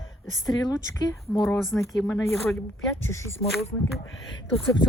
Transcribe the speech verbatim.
стрілочки, морозники. У мене є вроді п'ять чи шість морозників. То це в цьому